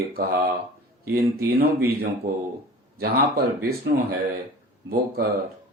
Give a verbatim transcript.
कहा कि इन तीनों बीजों को जहाँ पर विष्णु है वो कर